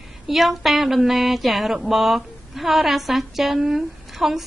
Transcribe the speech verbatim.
ย่องตามดำนาจากระบบฮาราซาจันห้อง